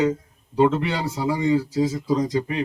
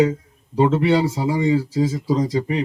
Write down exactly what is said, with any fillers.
దొడ్డు బియ్యాన్ని సన్నవి చేసిస్తున్నారని చెప్పి